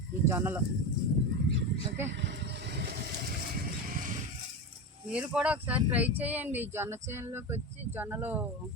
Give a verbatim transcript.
ఈ జొన్నలు. ఓకే, మీరు కూడా ఒకసారి ట్రై చేయండి. జొన్న చేనులోకి వచ్చి జొన్నలు